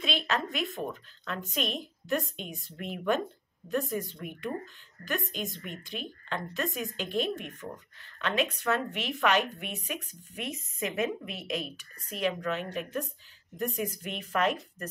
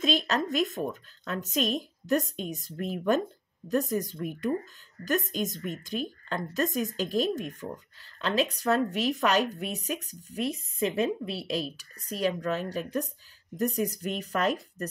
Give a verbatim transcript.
three and V four. And see, this is V one, this is V two, this is V three, and this is again V four. And next one V five, V six, V seven, V eight. See, I am drawing like this. This is V five, this